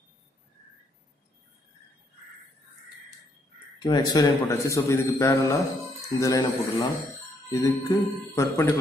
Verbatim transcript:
ஓகேவா? XY line போட்டாச்சு. So இப்போ இதுக்கு பேரலாக இந்த லைனை போட்டுடலாம். இதுக்கு பர்பெண்டிகுலர்